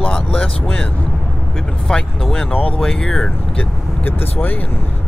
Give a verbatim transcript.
lot less wind. We've been fighting the wind all the way here and get get this way, and